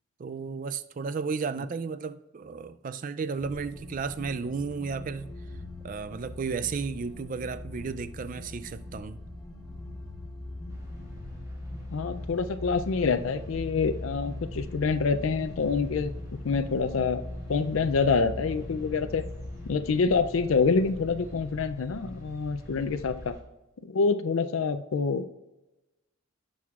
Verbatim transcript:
तो बस थोड़ा सा वही जानना था कि मतलब पर्सनालिटी डेवलपमेंट की क्लास मैं लूँ या फिर अ, मतलब कोई वैसे ही यूट्यूब वगैरह पे वीडियो देखकर मैं सीख सकता हूँ। हाँ, थोड़ा सा क्लास में ही रहता है कि अ, कुछ स्टूडेंट रहते हैं तो उनके उसमें थोड़ा सा कॉन्फिडेंस ज़्यादा आ जाता है यूट्यूब वगैरह से। मतलब चीज़ें तो आप सीख जाओगे, लेकिन थोड़ा जो कॉन्फिडेंस है ना स्टूडेंट के साथ का, वो थोड़ा सा आपको